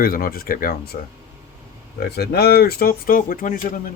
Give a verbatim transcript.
And I just kept going, so they said, no, stop, stop, we're twenty-seven minutes.